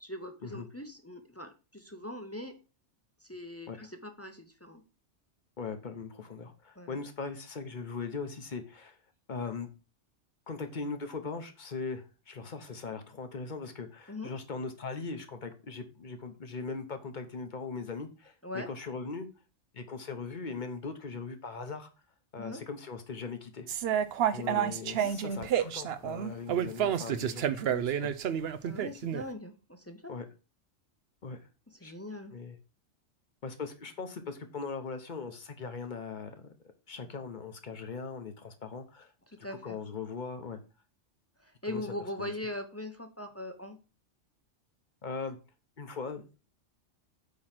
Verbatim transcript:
Je les vois de plus en Mmh plus, mmh, enfin, plus souvent, mais c'est tu vois, Ouais. c'est pas pareil, c'est différent. Ouais, pas la même profondeur. Ouais, Ouais. nous, c'est pareil, c'est ça que je voulais dire aussi, c'est, hem, contacter une ou deux fois par an, j c'est je leur sors, ça ça a l'air trop intéressant parce que, Mmh genre, mh. j'étais en Australie et je contacte j'ai j'ai con j'ai même pas contacté mes parents ou mes amis, mais quand Ouais. je suis revenu et qu'on s'est revus et même d'autres que j'ai revus par hasard, heu, Mmh c'est mh. comme si on s'était jamais quittés It's uh, quite a nice et change ça, in ça arrive tout le pitch, temps, that one. heu, avec I went des amis, faster enfin, avec just des gens que temporarily and it suddenly went up in Ah ouais, pitch, c'est didn't it? dingue. Oh, c'est bien. Ouais. Ouais. C'est Je génial. mais ouais, c'est parce que je pense, c'est parce que pendant la relation, on sait qu'il y a rien à chacun, on on se cache rien, on est transparent. Tout Du coup, à quand on fait. se revoit ouais. Il Et vous commence à vous percevoir des revoyez, trucs. heu, combien de fois par, heu, an? Hem, une fois.